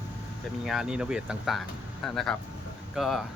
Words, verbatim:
จะมีงานรีโนเวทต่างๆนะครับก็